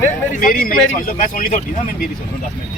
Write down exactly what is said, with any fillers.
ਮੇਰੀ ਮੇਰੀ ਮੈਂ ਸੁਣ ਲਈ ਤੁਹਾਡੀ ਨਾ ਮੇਰੀ ਸੁਣੋ ਦਸ ਮਿੰਟ